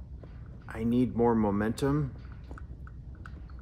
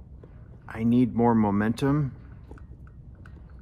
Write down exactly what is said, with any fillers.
I need more momentum.